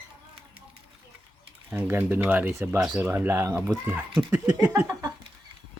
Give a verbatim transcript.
Hanggang dunwari sa basurahan lang ang abot niya.